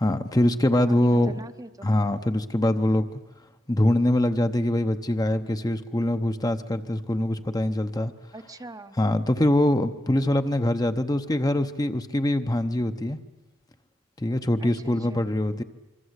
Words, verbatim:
हाँ, फिर उसके बाद वो, खतरनाक है तो। हाँ फिर उसके बाद वो लोग ढूंढने में लग जाते हैं कि भाई बच्ची गायब कैसे हुई, स्कूल में पूछताछ करते, स्कूल में कुछ पता नहीं चलता। अच्छा। हाँ तो फिर वो पुलिस वाला अपने घर जाता है, तो उसके घर उसकी उसकी भी भांजी होती है, ठीक है, छोटी अच्छा स्कूल में अच्छा। पढ़ रही होती है।